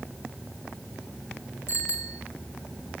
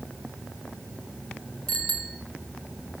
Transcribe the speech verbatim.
(no speech)